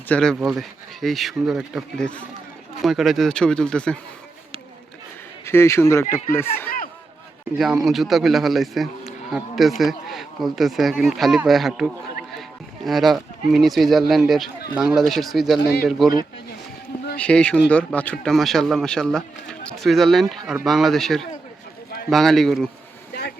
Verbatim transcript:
যারে বলে সেই সুন্দর একটা প্লেস, সময় কাটাইতেছে, ছবি তুলতেছে, সেই সুন্দর একটা প্লেস। যে আম্মু জুতা খুলে ফেলাইছে, হাঁটতেছে, বলতেছে কিন্তু খালি পায়ে হাঁটুক। এরা মিনি সুইজারল্যান্ডের, বাংলাদেশের সুইজারল্যান্ডের গরু, সেই সুন্দর বাছুরটা, মাশাল্লাহ মাশাল্লাহ। সুইজারল্যান্ড আর বাংলাদেশের বাঙালি গরু।